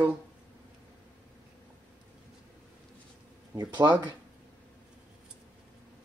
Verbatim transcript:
your plug,